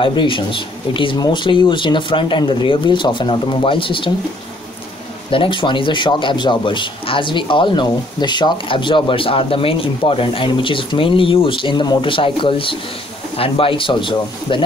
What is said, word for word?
Vibrations. It is mostly used in the front and the rear wheels of an automobile system. The next one is the shock absorbers. As we all know, the shock absorbers are the main important and which is mainly used in the motorcycles and bikes also. The